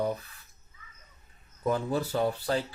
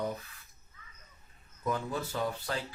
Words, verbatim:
of converse of cycling